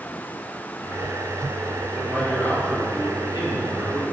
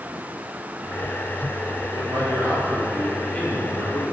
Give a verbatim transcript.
What you're after is